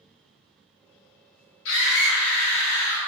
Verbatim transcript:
(no speech)